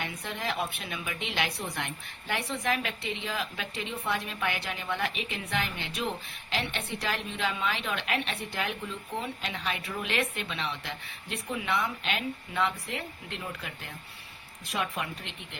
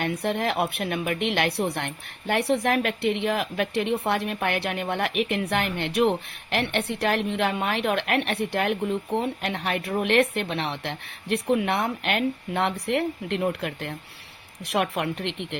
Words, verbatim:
Answer है option number D lysozyme. Lysozyme bacteria bacteriophage में पाया जाने वाला एक एंजाइम है जो एन एसिटाइल म्यूरामाइड और एन एसिटाइल ग्लूकोन एनहाइड्रोलेस से बना होता है, जिसको नाम एन नाग से डिनोट करते हैं शॉर्ट फॉर्म ट्रिकी के